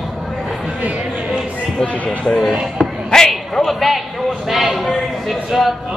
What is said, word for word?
Hey, throw it back, throw it back. Sits up.